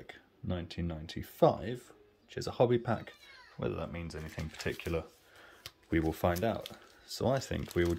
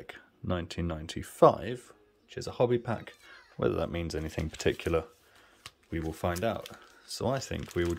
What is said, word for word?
nineteen ninety-five, which is a hobby pack. Whether that means anything particular, we will find out. So I think we will